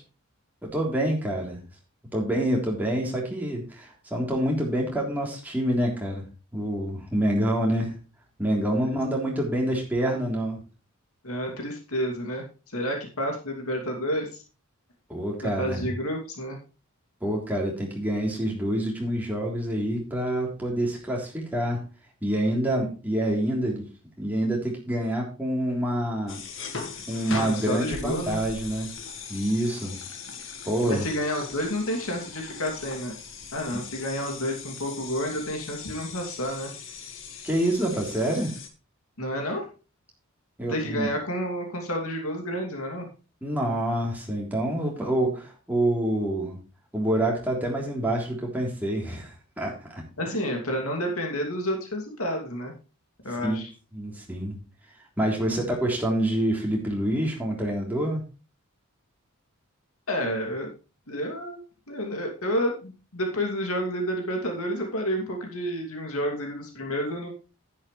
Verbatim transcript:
Eu tô bem, cara. Eu tô bem, eu tô bem, só que só não tô muito bem por causa do nosso time, né, cara? O, o Mengão, né? O Mengão não anda muito bem das pernas, não. É uma tristeza, né? Será que passa da Libertadores? Pô, Na fase de cara. grupos, né? Pô, cara, tem que ganhar esses dois últimos jogos aí pra poder se classificar. E ainda, e ainda, e ainda tem que ganhar com uma, uma Saldo grande de gol, né? vantagem, né? Isso. Mas se Pô, ganhar os dois, não tem chance de ficar sem, né? Ah, não. Se ganhar os dois com pouco gol, ainda tem chance de não passar, né? que isso, rapaz? Sério? Não é não? Tem Eu, que ganhar com, com saldo de gols grande, não é não? Nossa, então o, o, o, o buraco tá até mais embaixo do que eu pensei. Assim, é para não depender dos outros resultados, né? Eu Sim, acho. sim, sim. Mas você tá gostando de Felipe Luiz como treinador? É, eu, eu, eu- eu- depois dos jogos aí da Libertadores, eu parei um pouco de, de uns jogos ali dos primeiros, eu não